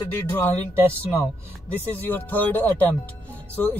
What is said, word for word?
The driving test now. This is your third attempt. So